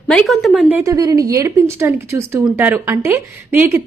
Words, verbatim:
మరికొంతమంది అయితే వీరిని ఏడిపించడానికి చూస్తూ ఉంటారు. అంటే వీరికి